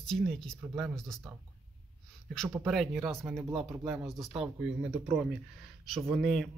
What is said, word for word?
постійно якісь проблеми з доставкою. Якщо попередній раз в мене була проблема з доставкою в Медопромі, що вони